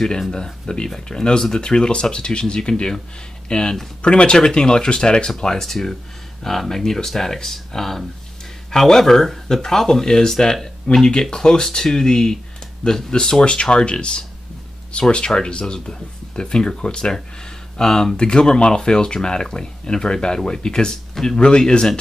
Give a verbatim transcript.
in the, the B vector. And those are the three little substitutions you can do. And pretty much everything in electrostatics applies to uh, magnetostatics. Um, however, the problem is that when you get close to the, the, the source charges, source charges, those are the, the finger quotes there, um, the Gilbert model fails dramatically in a very bad way, because it really isn't